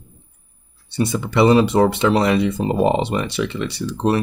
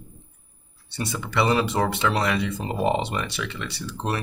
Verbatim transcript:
since the propellant absorbs thermal energy from the walls when it circulates through the cooling